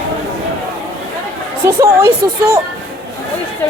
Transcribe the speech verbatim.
Suso, uy, suso.